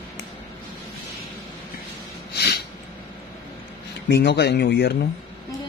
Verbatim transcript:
Mingaw kayang New Year, no?